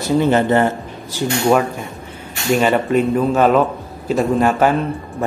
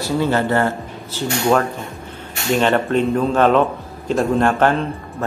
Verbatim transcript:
Sini nggak ada shin guardnya, jadi nggak ada pelindung kalau kita gunakan